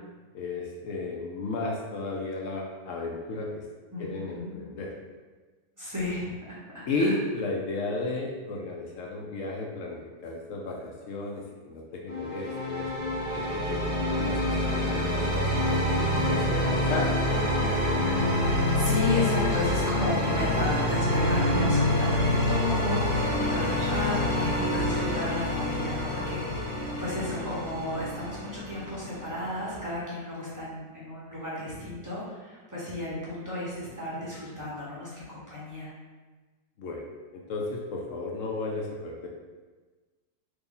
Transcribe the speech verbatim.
este, más todavía la aventura que quieren emprender. Sí. Y la idea de organizar un viaje, planificar estas vacaciones y que no te genere estrés, Sí, exacto, es como dejar despejar la ansiedad de todo, relajar, disfrutar a la familia, porque pues eso, como estamos mucho tiempo separadas, cada quien luego está en, en un lugar distinto, pues sí, el punto es estar disfrutando, ¿no? Nuestra compañía. Bueno, entonces, por favor, no vayas a perder